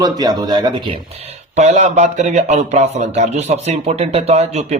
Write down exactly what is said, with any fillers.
तुरंत याद हो जाएगा। देखिए पहला हम बात करेंगे अनुप्रास अलंकार, जो सबसे इंपॉर्टेंट है तो है, जो